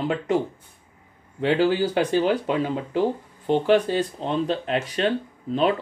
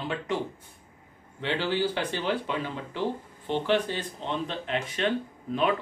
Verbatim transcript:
Number two, where do we use passive voice? Point number two, focus is on the action, not